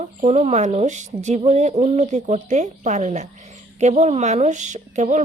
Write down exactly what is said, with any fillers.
কোনো মানুষ জীবনে উন্নতি করতে পারে না। কেবল মানুষ কেবল